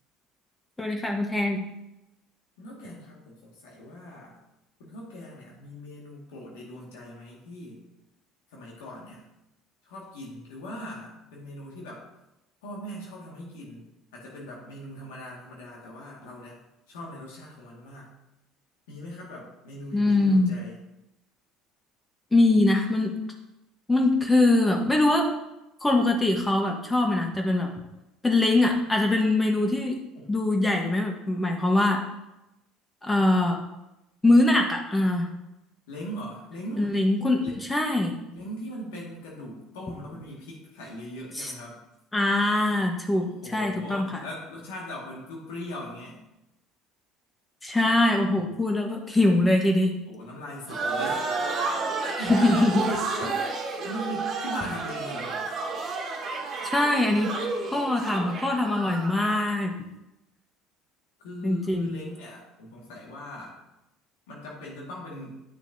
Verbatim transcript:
สวัสดีค่ะคุณแทนคุณข้าวแกงครับผมสงสัยว่าคุณข้าวแกงเนี่ยมีเมนูโปรดในดวงใจไหมที่สมัยก่อนเนี่ยชอบกินหรือว่าเป็นเมนูที่แบบพ่อแม่ชอบทำให้กินอาจจะเป็นแบบเมนูธรรมดาธรรมดาแต่ว่าเราเนี่ยชอบในรสชาติของมันมากมีไหมครับแบบเมนูออืย่างนี้ในดวงใจมมีนะมันมันคือแบบไม่รู้ว่าคนปกติเขาแบบชอบไหมนะแต่เป็นแบบเป็นเล้งอ่ะอาจจะเป็นเมนูที่ดูใหญ่ไหมแบบหมายความว่าเอ่อมื้อหนักอ่ะเออเล้งเหรอเล้งเป็นเล้งคุณเล้งใช่เล้งที่มันเป็นกระดูกต้มแล้วมันมีพริกใส่เยอะๆใช่ไหมครับอ่าถูกโอ้โหใช่ถูกต้องค่ะแล้วรสชาติจะออกเป็นเปรี้ยวๆอย่างเงี้ยใช่โอ้โหพูดแล้วก็หิวเลยทีนี้ โอ้โหน้ำลายสอเลย อันนี้ที่บ้านทำเองเหรอครับใช่อันนี้พ่อทำพ่อทำอร่อยมากคือจริงคือเล้งเนี่ยผมสงสัยว่ามันจำเป็นจะต้องเป็น